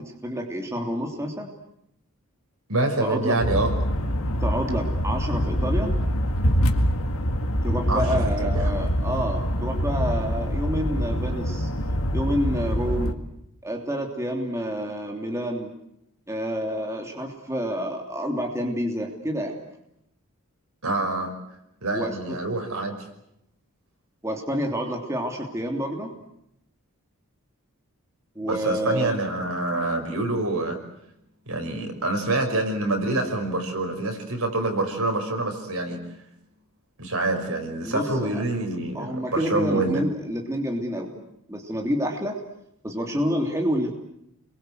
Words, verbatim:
تسافر لك ايه شهر ونص مثلا، مثلا تقعد لك يعني اه تقعد لك عشرة في ايطاليا، تروح بقى عشرة ايام. اه تروح بقى يومين فينيس، يومين روم، آه، تلات ايام آه، ميلان، آه، مش عارف آه، اربع ايام بيزا كده يعني. اه لا يعني وأسب- اروح عادي. واسبانيا تقعد لك فيها عشرة ايام برضه. بس اسبانيا و انا بيقولوا يعني انا سمعت يعني ان مدريد اسهل من برشلونه، في ناس كتير بتقعد تقول لك برشلونه برشلونه، بس يعني مش عارف يعني اللي سافروا بص، بيقولوا لي هم كده برشلونه كده ممله. الاثنين الاثنين جامدين قوي، بس مدريد احلى. بس برشلونه الحلو اللي